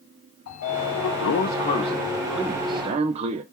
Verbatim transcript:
Doors closing. Please stand clear.